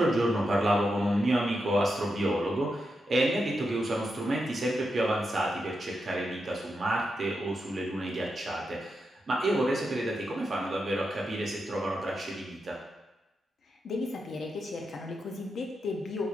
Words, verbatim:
L'altro giorno parlavo con un mio amico astrobiologo e mi ha detto che usano strumenti sempre più avanzati per cercare vita su Marte o sulle lune ghiacciate. Ma io vorrei sapere da te come fanno davvero a capire se trovano tracce di vita? Devi sapere che cercano le cosiddette